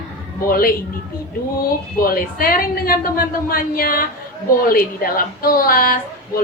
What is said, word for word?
Boleh individu, boleh sharing dengan teman-temannya, boleh di dalam kelas, boleh